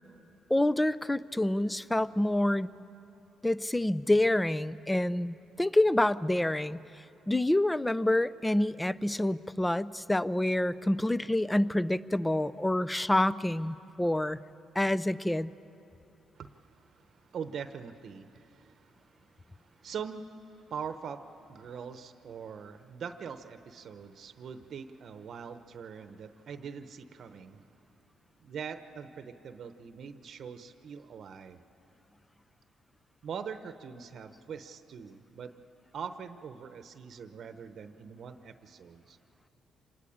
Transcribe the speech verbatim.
Older cartoons felt more, let's say, daring. And thinking about daring, do you remember any episode plots that were completely unpredictable or shocking for as a kid? Oh, definitely. Some Powerpuff Girls or DuckTales episodes would take a wild turn that I didn't see coming. That unpredictability made shows feel alive. Modern cartoons have twists too, but often over a season rather than in one episode.